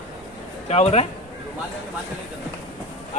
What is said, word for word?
क्या बोल रहा है?